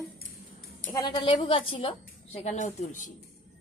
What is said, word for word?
এখানে একটা লেবু গাছ ছিল, সেখানেও তুলসী।